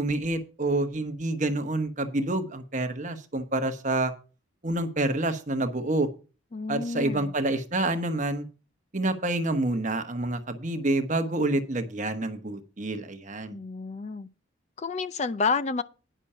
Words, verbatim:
Umiit o hindi ganoon kabilog ang perlas kumpara sa unang perlas na nabuo. At sa ibang Hmm, palaisdaan naman, pinapahinga muna ang mga kabibe bago ulit lagyan ng butil, ayan. hmm. Kung minsan ba na